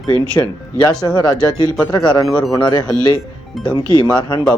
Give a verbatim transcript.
pension यासह राज्यातील पत्रकारांवर होणारे हल्ले, धमकी, मारहाण